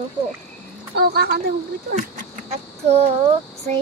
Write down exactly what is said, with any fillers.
Ako. Oh, kakanta mo ito. Ako, say